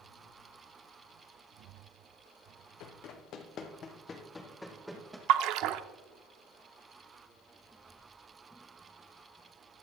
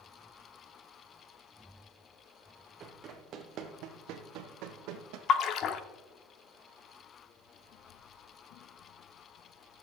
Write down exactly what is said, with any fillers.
(no speech)